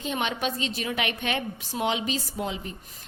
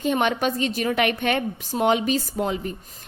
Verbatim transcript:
कि हमारे पास ये जीनोटाइप है स्मॉल बी स्मॉल बी।